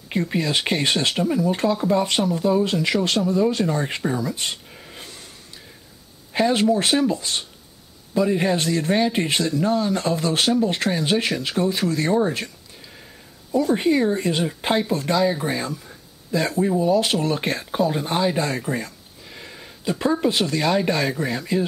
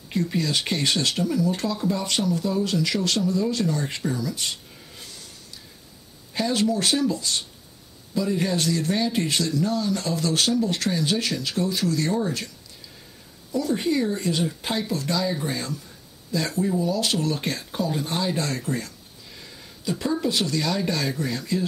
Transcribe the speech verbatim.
U P S K system, and we'll talk about some of those and show some of those in our experiments, has more symbols, but it has the advantage that none of those symbols transitions go through the origin. Over here is a type of diagram that we will also look at called an eye diagram. The purpose of the eye diagram is